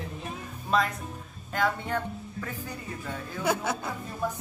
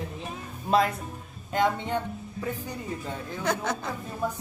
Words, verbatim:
Mas é a minha preferida. Eu nunca vi uma